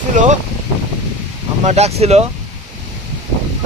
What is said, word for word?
ছিল আম্মা ডাকছিল